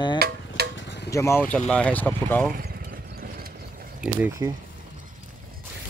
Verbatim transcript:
जमाव चल रहा है इसका फुटाव, ये देखिए